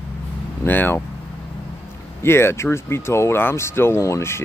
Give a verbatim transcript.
Now, yeah, truth be told, I'm still on the shit.